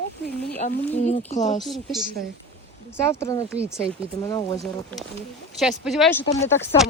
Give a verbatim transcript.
Ну, клас, пішли. Завтра на твій цей підемо, на озеро. Хоча, сподіваюся, що там не так само